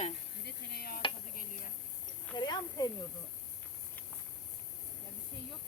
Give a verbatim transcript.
Bir de tereyağı tadı geliyor. Tereyağı mı sevmiyordu? Ya bir şey yok